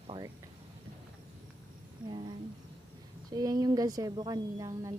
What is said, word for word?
park. Yan. So, yan yung gazebo kaninang